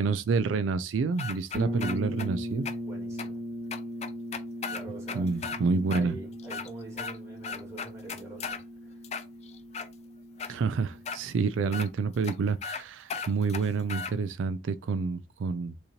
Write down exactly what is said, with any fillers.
Menos del Renacido. ¿Viste la película El Renacido? Buenísimo. Claro, o sea, Mm, Muy buena. ahí, ahí como dicen el meme, eso se mereció el Oscar. Sí, realmente una película muy buena, muy interesante, con, con